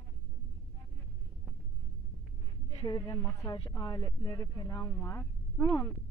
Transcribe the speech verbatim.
Şöyle masaj aletleri falan var. Ama